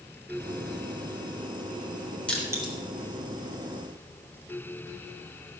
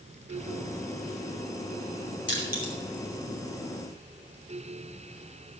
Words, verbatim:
(no speech)